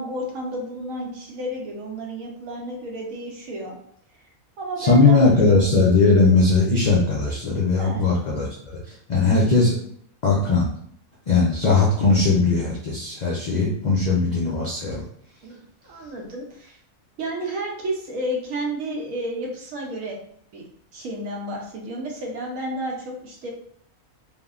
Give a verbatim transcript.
Bu ortamda bulunan kişilere göre, onların yapılarına göre değişiyor. Ama samimi ben... arkadaşlar diyelim, mesela iş arkadaşları veya evet. bu arkadaşları. Yani herkes akran. Yani rahat konuşabiliyor herkes. Her şeyi konuşabildiğini varsayalım. Anladım. Yani herkes e, kendi e, yapısına göre bir şeyinden bahsediyor. Mesela ben daha çok işte